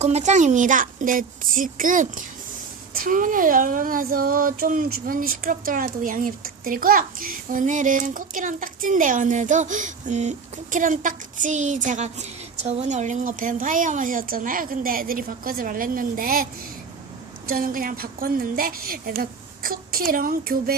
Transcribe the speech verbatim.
고매짱입니다. 네, 지금 창문을 열어놔서 좀 주변이 시끄럽더라도 양해 부탁드리고요. 오늘은 쿠키랑 딱지인데 오늘도 음, 쿠키랑 딱지 제가 저번에 올린 거 뱀파이어 맛이었잖아요. 근데 애들이 바꾸지 말랬는데 저는 그냥 바꿨는데 그래서 쿠키랑 교배